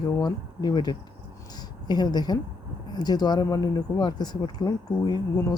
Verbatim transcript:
one divided, এখানে দেখেন যেহেতু আর এর মান নির্ণয় করবো, আর কে সেপারেট করলাম, টু গুণ